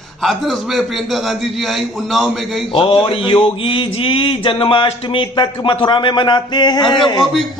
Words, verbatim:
हाथरस में प्रियंका गांधी जी आई, उन्नाव में गई, और योगी जी जन्माष्टमी तक मथुरा में मनाते हैं। अरे वो भी